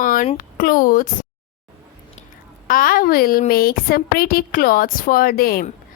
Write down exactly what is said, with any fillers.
on clothes. I will make some pretty clothes for them.